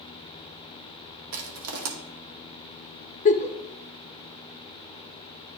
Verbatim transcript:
(no speech)